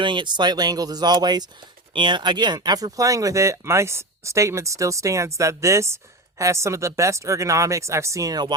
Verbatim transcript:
doing it slightly angled as always. And again, after playing with it, my statement still stands that this has some of the best ergonomics I've seen in a while.